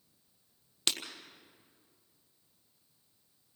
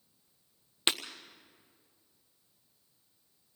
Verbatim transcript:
(no speech)